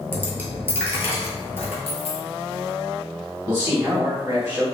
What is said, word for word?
We'll see how our graph shows